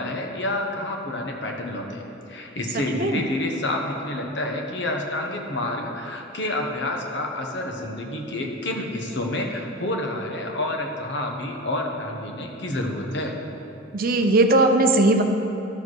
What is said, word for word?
है या कहाँ पुराने पैटर्न लौटे। इससे सच में? धीरे-धीरे साफ दिखने लगता है कि अष्टांगिक मार्ग के अभ्यास का असर जिंदगी के किन हिस्सों में हो रहा है और कहाँ अभी और ध्यान देने की ज़रूरत है। जी, ये तो आपने सही